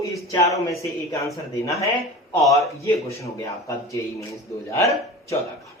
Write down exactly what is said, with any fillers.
इस चारों में से एक आंसर देना है और ये क्वेश्चन हो गया आपका जेईई मेंस दो हज़ार चौदह का।